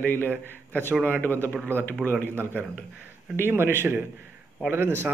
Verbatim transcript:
അല്ലെങ്കിൽ കച്ചവടമായിട്ട് ബന്ധപ്പെട്ടുള്ള തട്ടിപ്പുകൾ കാണിക്കുന്ന ആൾക്കാരുണ്ട്. ഈ മനുഷ്യർ വളരെ നിസ്സാര